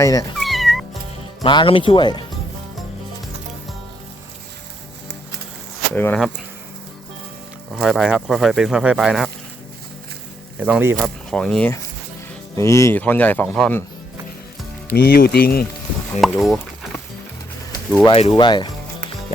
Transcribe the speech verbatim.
เนี่ยม้าก็ไม่ช่วยเดินก่อนนะครับค่อยๆไปครับค่อยๆเป็นค่อยๆไปนะครับไม่ต้องรีบครับของอย่างนี้นี่ท่อนใหญ่สองท่อนมีอยู่จริงนี่ดูดูไว้ดูไว้